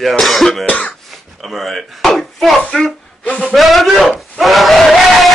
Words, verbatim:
Yeah, I'm alright, man. I'm alright. Holy fuck, dude! This is a bad idea!